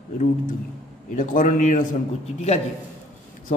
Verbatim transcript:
Root দুই, এটা করণ নিরসন করছি, ঠিক আছে।